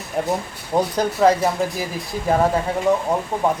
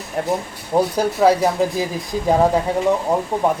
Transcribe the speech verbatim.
এবং হোলসেল প্রাইসে আমরা দিয়ে দিচ্ছি। যারা দেখা গেল অল্প বাজেট